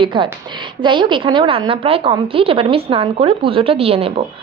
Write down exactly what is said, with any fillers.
খায়। যাই হোক, এখানেও রান্না প্রায় কমপ্লিট। এবার আমি স্নান করে পুজোটা দিয়ে নেব।